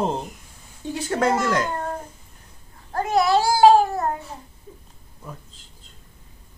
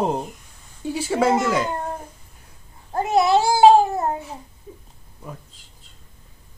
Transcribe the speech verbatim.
ये किसके बैंगल है?